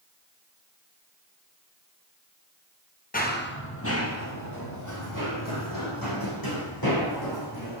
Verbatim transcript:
(no speech)